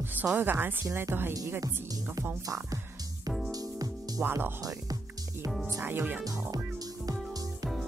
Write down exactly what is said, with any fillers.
所有嘅眼線咧都係以一個自然嘅方法畫落去，而唔使要任何